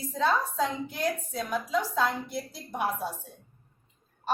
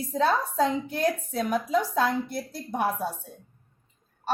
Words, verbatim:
तीसरा संकेत से, मतलब सांकेतिक भाषा से।